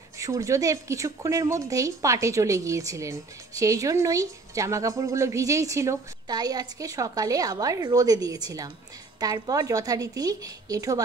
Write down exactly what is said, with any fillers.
সূর্যদেব কিছুক্ষণের মধ্যেই পাটে চলে গিয়েছিলেন, সেই জন্যই জামা কাপড়গুলো ভিজেই ছিল, তাই আজকে সকালে আবার রোদে দিয়েছিলাম। তারপর যথারীতি এঁঠো